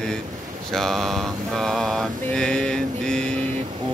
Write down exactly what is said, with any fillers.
Shangame